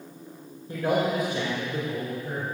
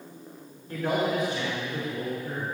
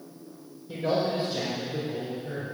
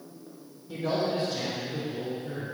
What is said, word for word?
He belted his jacket with gold fur.